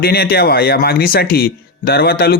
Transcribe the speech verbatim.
देण्यात यावा या मागणीसाठी दारव्हा तालुक्यात